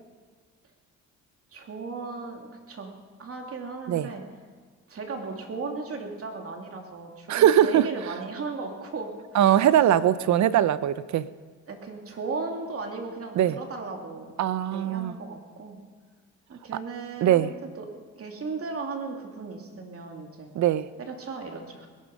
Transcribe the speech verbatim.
조언 그쵸. 하긴 네. 하는데 제가 뭐 조언해 줄 입장은 아니라서 주로 제 얘기를 많이 하는 것 같고 어 해 달라고? 조언해 달라고 이렇게. 네 그 조언도 아니고 그냥 들어 네. 달라고 얘기하는 것 아. 같고 아 아 걔네한테도 네. 이렇게 힘들어하는 부분이 있으면 이제 네. "때려쳐." 이러죠.